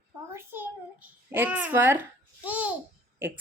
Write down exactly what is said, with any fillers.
X for X.